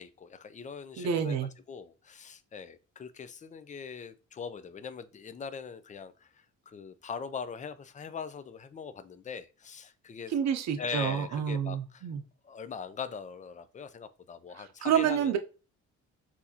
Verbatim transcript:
있고 약간 이런 식으로 해 네네. 가지고 예 그렇게 쓰는 게 좋아 보이더라고요. 왜냐하면 옛날에는 그냥 그 바로바로 해 봐서 해 봐서도 해 먹어 봤는데 그게 힘들 수 있죠. 예 그게 막 어 음. 얼마 안 가더라고요 생각보다. 뭐 한 삼 일 그러면은 하면 몇